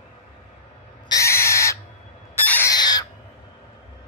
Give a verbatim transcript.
(no speech)